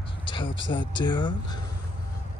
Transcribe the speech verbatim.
Taps that down.